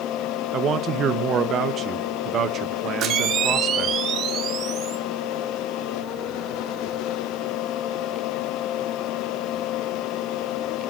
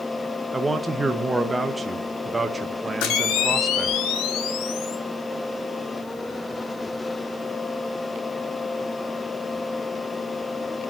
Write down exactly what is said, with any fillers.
I want to hear more about you, about your plans and prospects.